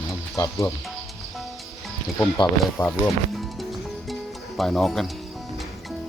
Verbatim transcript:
ปลาร่วมเดี๋ยวผมพาไปเลยปลาร่วมปลาน้องกัน